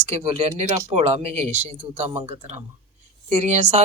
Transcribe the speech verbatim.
ਕੇ ਬੋਲਿਆ, ਨਿਰਾ ਭੋਲਾ ਮਹੇਸ਼ ਤੂੰ ਤਾਂ ਮੰਗਤ ਰਾਮਾ, ਤੇਰੀਆਂ